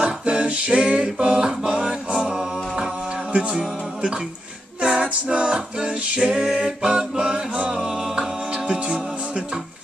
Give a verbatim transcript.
the shape of my heart. That's not the shape of my heart.